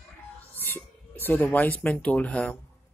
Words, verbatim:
So the wise men told her,